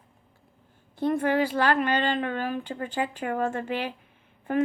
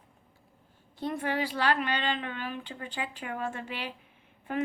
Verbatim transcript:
King Fergus locked Merida in a room to protect her while the bear from